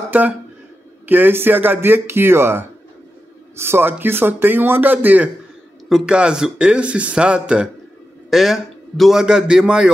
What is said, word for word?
que é esse H D aqui, ó. Só aqui só tem um H D. No caso, esse SATA é do H D maior.